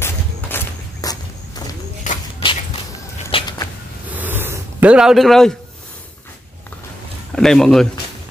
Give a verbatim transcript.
Được rồi, được rồi. Đây mọi người,